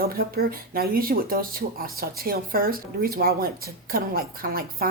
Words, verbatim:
bell pepper. Now usually with those two, I saute them first. The reason why I want to kind of like kind of like fine